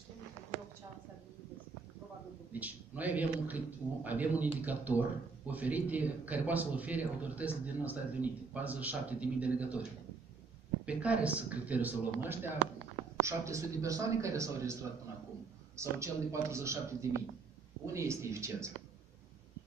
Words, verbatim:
Deci, noi avem un, avem un indicator oferit de, care poate să ofere autoritățile din Statele Unite, bază șapte de mii de legători. Pe care sunt criteriul să luăm ăștia? șapte sute de persoane care s-au registrat până acum? Sau cel de patruzeci și șapte de mii? Unde este eficiența?